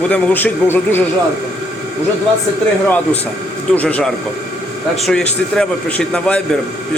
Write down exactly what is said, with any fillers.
Будемо глушити, бо вже дуже жарко. Вже двадцять три градуса, дуже жарко. Так що, якщо треба, пишіть на Viber.